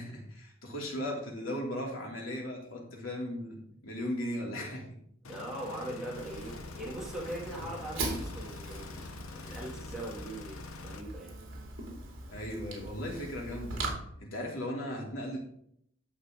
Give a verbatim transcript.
تخش بقى بتتداول برافع عمليه بقى، تحط فاهم مليون جنيه ولا حاجه. اه وعامل مبلغ ايه يعني. بص هو كده كده هعرف اعمل فلوس في آلة الزمن دي رهيبه يعني. ايوه ايوه والله فكره جامده. انت عارف لو انا هتنقل